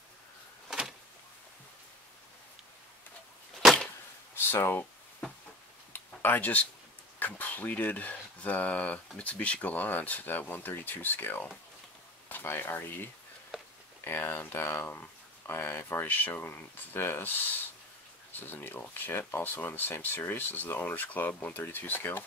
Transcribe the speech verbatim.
So I just completed the Mitsubishi Galant, that one thirty-two scale by R E, and um, I've already shown this. This is a neat little kit, also in the same series. This is the Owner's Club one thirty-two scale.